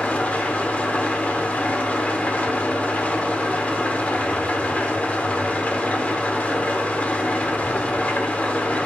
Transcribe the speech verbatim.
(no speech)